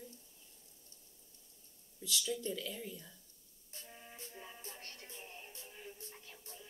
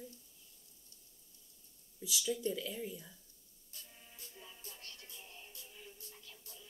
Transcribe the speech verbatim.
restricted area.